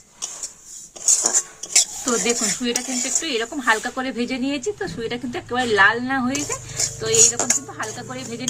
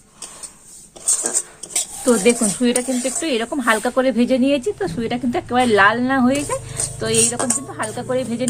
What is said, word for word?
তো দেখুন সুজিটা কিন্তু একটু এরকম হালকা করে ভেজে নিয়েছি। তো সুজিটা কিন্তু একেবারে লাল না হয়ে যায়, তো এইরকম কিন্তু হালকা করে ভেজে